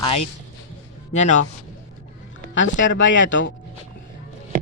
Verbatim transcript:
Ice. Yan o. Ang Serbaya to.